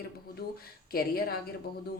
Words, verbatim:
ಇರಬಹುದು, ಕೆರಿಯರ್ ಆಗಿರಬಹುದು,